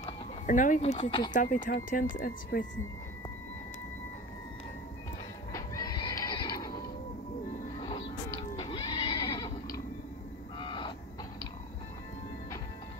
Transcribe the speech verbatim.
Or now we can just stop the top ten person.